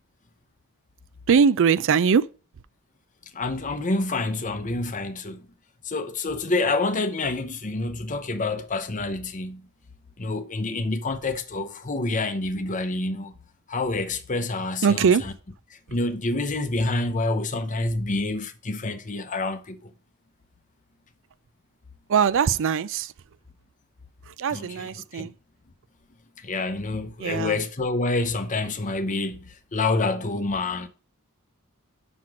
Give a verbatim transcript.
Doing great, and you? I'm I'm doing fine too. I'm doing fine too. So so today I wanted me and you to you know to talk about personality. You know, in the in the context of who we are individually. You know how we express ourselves Okay. and you know the reasons behind why we sometimes behave differently around people. Wow, that's nice. That's a Okay, nice okay. thing. Yeah, you know, we we Yeah. explore why sometimes you might be loud at home and